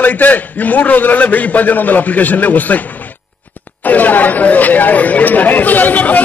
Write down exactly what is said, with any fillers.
అయితే ఈ మూడు రోజులలో వెయ్యి పదిహేను వందల అప్లికేషన్లే వస్తాయి.